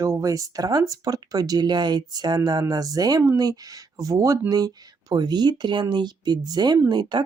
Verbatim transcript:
що увесь транспорт поділяється на наземний, водний, повітряний, підземний та